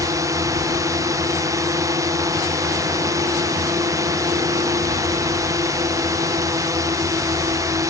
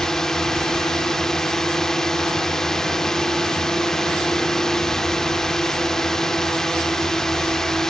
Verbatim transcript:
(no speech)